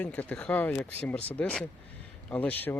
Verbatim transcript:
ТХ, як всі мерседеси, але ще